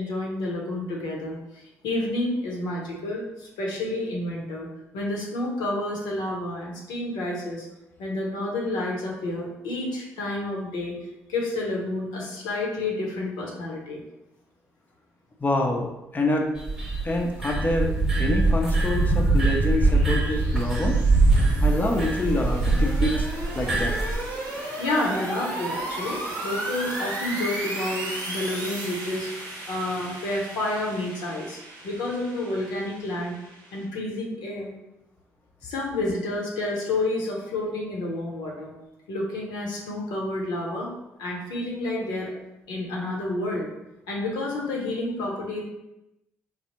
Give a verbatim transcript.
enjoying the lagoon together. Evening is magical, especially in winter, when the snow covers the lava and steam rises and the northern lights appear. Each time of day gives the lagoon a slightly different personality. Wow, and are, and are there any fun stories of legends about this lagoon? I love little uh, tidbits like that. Yeah, there are few actually. Locals often joke about the lagoon, which is uh, where fire meets ice. Because of the volcanic land and freezing air, some visitors tell stories of floating in the warm water, looking at snow covered lava, and feeling like they're in another world. And because of the healing properties